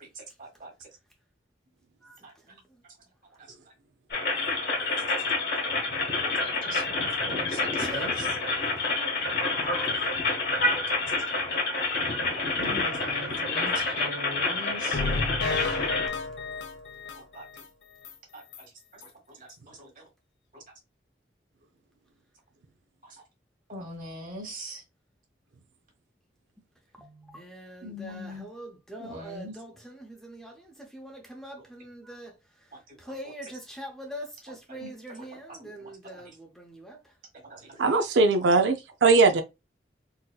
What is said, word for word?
six, five, five, six. Bonus. And uh, hello, Dal uh, Dalton, who's in the audience. If you want to come up and uh, play or just chat with us, just raise your hand and uh, we'll bring you up. I don't see anybody. Oh, yeah.